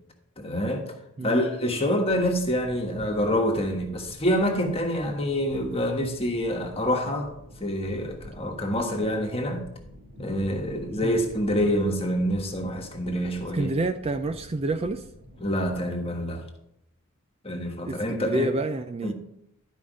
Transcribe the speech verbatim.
تمام. مم. فالشعور ده نفسي يعني اجربه تاني، بس في اماكن تانية يعني بقى نفسي اروحها في ك- كمصر يعني هنا. آه، زي مم. اسكندرية مثلا، نفسي اروح اسكندرية شوية. اسكندريه، انت ما رحتش اسكندريه خالص؟ لا تقريبا لا. بقالي فترة. انت اسكندريه انت بقى يعني